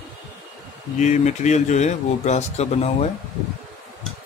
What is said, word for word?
ये मटेरियल जो है वो ब्रास का बना हुआ है।